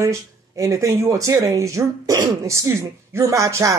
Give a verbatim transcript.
And the thing you gonna tell them is, you're, excuse me, you're my child.